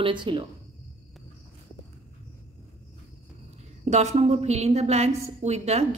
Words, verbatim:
বলেছিল। দশ নম্বর, fill in the blanks with the